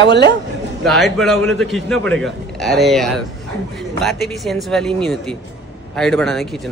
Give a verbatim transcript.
क्या बोल रहे हो? हाइट बढ़ा बोले तो खींचना पड़ेगा। अरे यार बातें भी सेंस वाली नहीं होती, हाइट बढ़ाना खींचना।